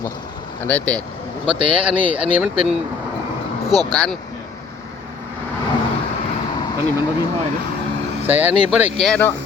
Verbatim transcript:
อันได้แตกบ่แตกอันนี้อันนี้มันเป็นควบกันอันนี้มันบ่มีห้อยเด้อใส่อันนี้บ่ได้แกะเนาะ